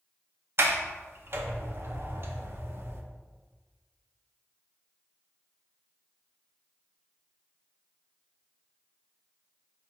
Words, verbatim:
(no speech)